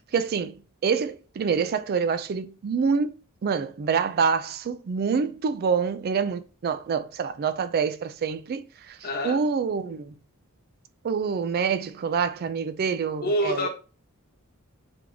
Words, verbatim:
Porque, assim, esse, primeiro, esse ator, eu acho ele muito, mano, brabaço, muito bom. Ele é muito, não, não, sei lá, nota dez pra sempre. Aham. O, o médico lá, que é amigo dele, o, O é, da-